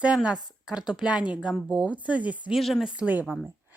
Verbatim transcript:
Це в нас картопляні гамбовці зі свіжими сливами.